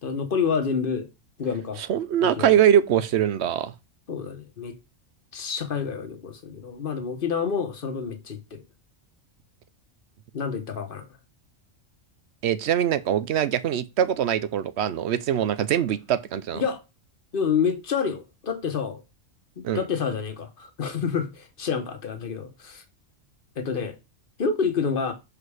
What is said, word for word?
だ残りは全部グアムか。そんな海外旅行してるんだ。そうだね。めっちゃ海外は旅行するけど、まあでも沖縄もその分めっちゃ行ってる。何度行ったかわからん。えー、ちなみになんか沖縄逆に行ったことないところとかあんの？別にもうなんか全部行ったって感じなの？いや、いやめっちゃあるよ。だってさ、うん、だってさじゃねえか。知らんかって感じだけど。えっとね、よく行くのが